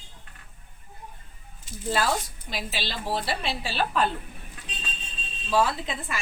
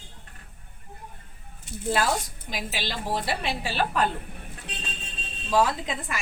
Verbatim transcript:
Blouse మెంటల్లో border, మెంటల్లో పళ్ళు. బాగుంది కదా.